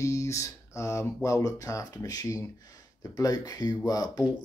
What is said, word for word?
um, well looked after machine. The bloke who uh, bought